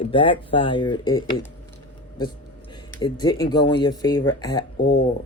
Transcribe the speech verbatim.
It backfired. It, it, it didn't go in your favor at all.